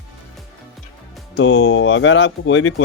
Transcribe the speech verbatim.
तो अगर आपको कोई भी